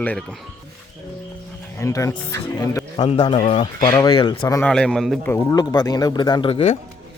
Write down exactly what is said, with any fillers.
இருக்கும். என்ட்ரன்ஸ் அந்த பறவைகள் சரணாலயம் வந்து இப்போ உள்ளுக்கு பார்த்தீங்கன்னா இப்படி தான் இருக்குது.